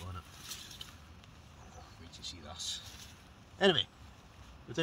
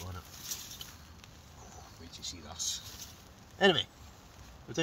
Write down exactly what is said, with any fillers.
Oh, wait till you see that. Anyway.